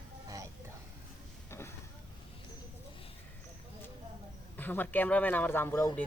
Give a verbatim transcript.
আমার ক্যামেরাম্যান আমার জাম্বুরা উড়ে